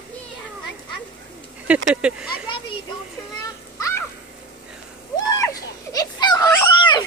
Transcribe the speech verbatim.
Yeah, I'm, I'm, I'd rather you don't turn around. Ah! War! It's so hard!